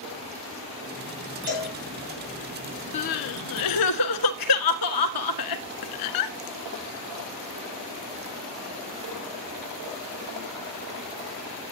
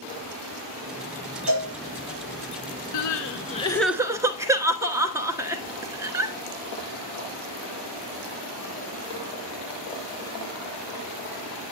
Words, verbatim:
(no speech)